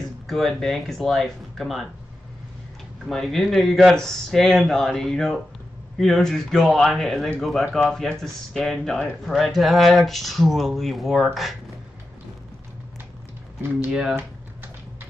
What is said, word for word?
Go ahead, bank his life. Come on. Come on, if you didn't know you gotta stand on it, you don't you don't just go on it and then go back off. You have to stand on it for it to actually work. Yeah.